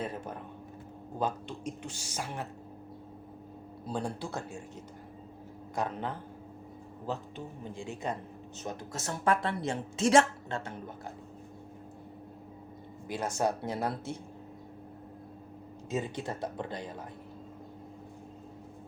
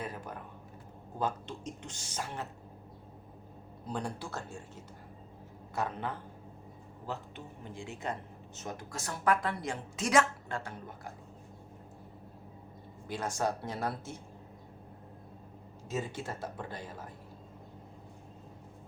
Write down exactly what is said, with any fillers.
Waktu itu sangat menentukan diri kita, karena waktu menjadikan suatu kesempatan yang tidak datang dua kali. Bila saatnya nanti diri kita tak berdaya lagi,